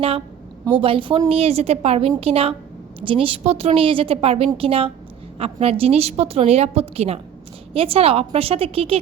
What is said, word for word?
না, mobile phone নিয়ে যেতে পারবেন কি না, জিনিসপত্র নিয়ে যেতে পারবেন কি না, আপনার জিনিসপত্র নিরাপদ কি না, এছাড়াও আপনার সাথে কী কী